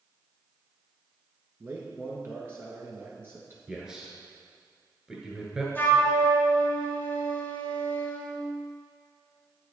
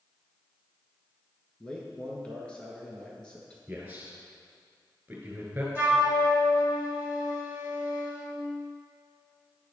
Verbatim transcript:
Late one dark Saturday night in September. Yes, but you had bet